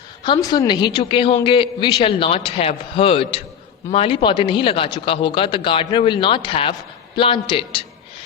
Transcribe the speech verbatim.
हम सुन नहीं चुके होंगे, we shall not have heard. माली पौधे नहीं लगा चुका होगा, the gardener will not have planted.